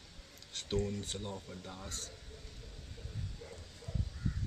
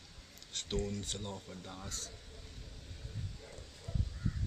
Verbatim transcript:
Stones along for Das.